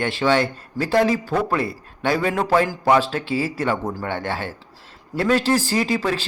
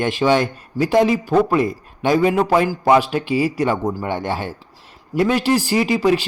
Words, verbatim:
याशिवाय मिताली भोपळे नव्याण्णव पॉईंट पाच टक्के तिला गुण मिळाले आहेत. M S T C E T परीक्षे